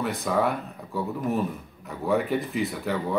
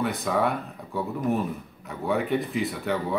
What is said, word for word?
começar a Copa do Mundo. Agora que é difícil, até agora